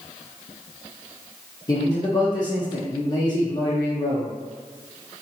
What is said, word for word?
Get into the boat this instant, you lazy, loitering rogue.